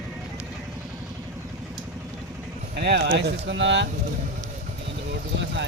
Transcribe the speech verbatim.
అనే వాయిస్ తీసుకున్నావా రోడ్డు కోసం